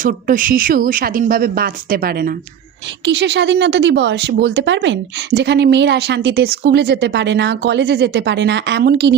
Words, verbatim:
ছোট্ট শিশু স্বাধীনভাবে বাঁচতে পারে না। কিসের স্বাধীনতা দিবস বলতে পারবেন? যেখানে মেয়েরা শান্তিতে স্কুলে যেতে পারে না, কলেজে যেতে পারে না, এমনকি